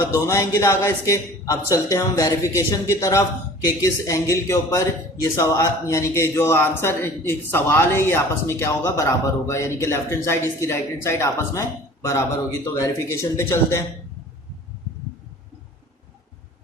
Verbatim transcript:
दोनों एंगल आ गए इसके। अब चलते हैं हम वेरिफिकेशन की तरफ कि किस एंगल के ऊपर ये सवाल यानी कि जो आंसर एक सवाल है ये आपस में क्या होगा, बराबर होगा, यानी कि लेफ्ट हैंड साइड इसकी राइट हैंड साइड आपस में बराबर होगी। तो वेरिफिकेशन पे चलते हैं।